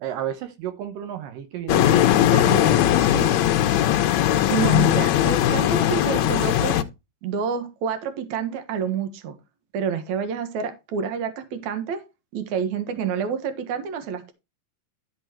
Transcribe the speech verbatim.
Eh, a veces yo compro unos ají que vienen. Dos, cuatro picantes a lo mucho, pero no es que vayas a hacer puras hallacas picantes y que hay gente que no le gusta el picante y no se las